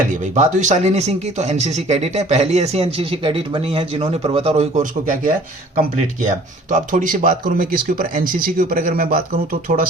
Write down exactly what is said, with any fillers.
भाई बात हुई शालिनी सिंह की, तो एनसीसी कैडेट है, पहली ऐसी एनसीसी कैडेट बनी है जिन्होंने पर्वतारोही कोर्स को क्या किया है, कंप्लीट किया है। तो अब थोड़ी सी बात करूं मैं किसके ऊपर, एनसीसी के ऊपर अगर मैं बात करूं तो थोड़ा